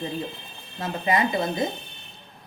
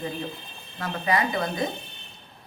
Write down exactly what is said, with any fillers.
தெரியும். நம்ம பேண்ட்டு வந்து